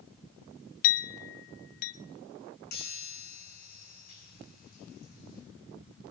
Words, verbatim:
(no speech)